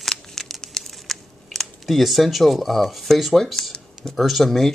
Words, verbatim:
The Essential uh, Face Wipes, Ursa Major.